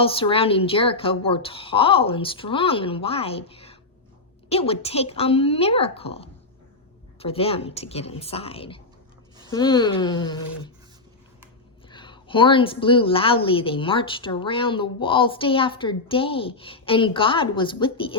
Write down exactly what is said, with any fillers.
surrounding Jericho were tall and strong and wide, it would take a miracle for them to get inside. Hmm. Horns blew loudly. They marched around the walls day after day, and God was with the